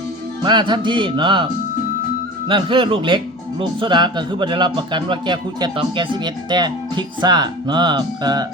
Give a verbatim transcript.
มาทันทีเนาะนั่นคือลูกเล็กลูกโซดาก็คือบ่ได้รับประกันว่าแก้คุยแก้ตองแก้สิบเอ็ดแต่พิกซ่าเนาะก็